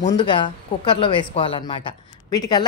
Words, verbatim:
ముందుగా కుక్కర్లో వేసుకోవాలన్నమాట. వీటికల్లా